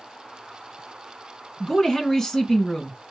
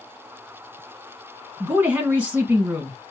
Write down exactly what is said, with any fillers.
Go to Henry's sleeping room.